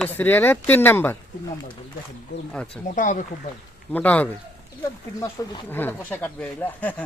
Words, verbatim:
সিরিয়ালের তিন নাম্বার তিন নাম্বার দেখেন আচ্ছা মোটা হবে খুব ভাই মোটা হবে তিন মাস পর যে পোষা কাটবে এগুলা